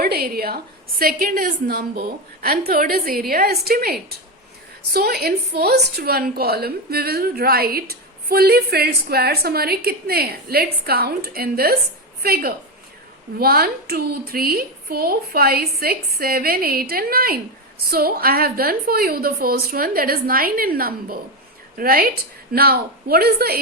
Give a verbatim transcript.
third area, second is number, and third is area estimate. So in first one column we will write fully filled squares हमारे कितने हैं. Let's count in this figure. one, two, three, four, five, six, seven, eight and nine. So I have done for you the first one, that is nine in number. Right? Now what is the